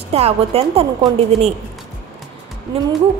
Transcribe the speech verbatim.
ಇಷ್ಟ ಆಗುತ್ತೆ ಅಂತ ಅಂದ್ಕೊಂಡಿದ್ದೀನಿ. ನಿಮಗೂ